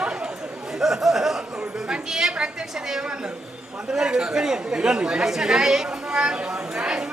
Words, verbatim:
ప్రత్యక్ష దేవం